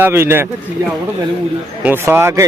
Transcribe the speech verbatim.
പിന്നെ മുസാക്ക്